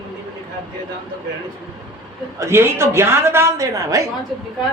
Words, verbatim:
यही तो ज्ञान दान देना है भाई।